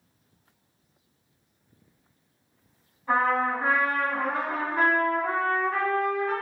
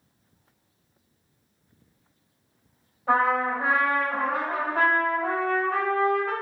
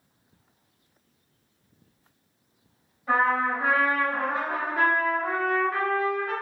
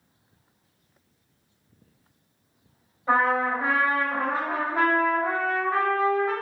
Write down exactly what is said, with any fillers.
(no speech)